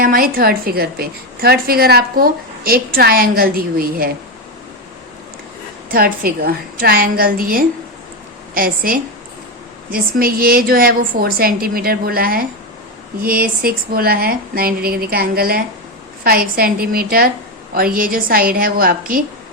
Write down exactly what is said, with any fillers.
हमारी third figure पे third figure आपको एक ट्रायंगल दी हुई है। थर्ड फिगर ट्रायंगल दिए ऐसे, जिसमें ये जो है वो फोर सेंटीमीटर बोला है, ये सिक्स बोला है, नाइन्टी डिग्री का एंगल है, फाइव सेंटीमीटर, और ये जो साइड है वो आपकी